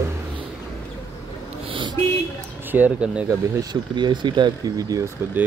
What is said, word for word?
Share करने का बेहद शुक्रिया। इसी टाइप की वीडियोस को देख